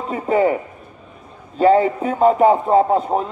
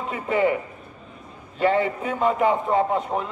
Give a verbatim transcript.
πρόκειται για αιτήματα αυτοαπασχολήσεως.